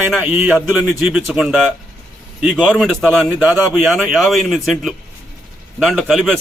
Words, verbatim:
ఆయన ఈ హద్దులన్నీ చూపించకుండా ఈ గవర్నమెంట్ స్థలాన్ని దాదాపు యాభై ఎనిమిది సెంట్లు దాంట్లో కలిపేసి